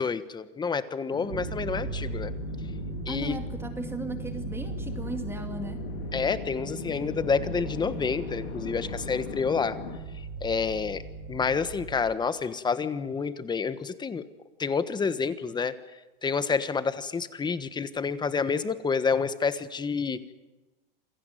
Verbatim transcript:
dezoito. Não é tão novo, mas também não é antigo, né? Ah, e... não é, porque eu tava pensando naqueles bem antigões dela, né? É, tem uns assim ainda da década de noventa, inclusive, acho que a série estreou lá. É... Mas assim, cara, nossa, eles fazem muito bem. Inclusive tem, tem outros exemplos, né? Tem uma série chamada Assassin's Creed, que eles também fazem a mesma coisa. É uma espécie de